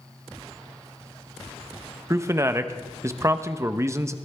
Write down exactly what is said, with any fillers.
True fanatic, his promptings were reasons